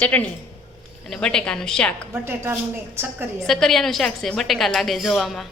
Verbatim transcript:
ચટણી અને બટેકાનું શાક. બટેટાનું ને સક્કરિયા સક્કરિયાનું શાક છે, બટેકા લાગે જોવામાં.